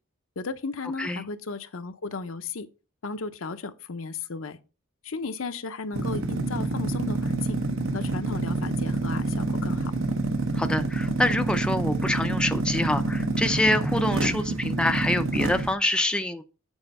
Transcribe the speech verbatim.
有的平台呢还？OK，会做成互动游戏，帮助调整负面思维。虚拟现实还能够营造放松的环境，和传统疗法结合啊，效果更好。好的。那如果说我不常用手机哈，这些互动数字平台还有别的方式适应